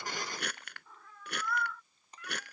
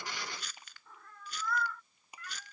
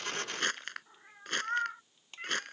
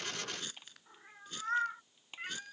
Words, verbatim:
(no speech)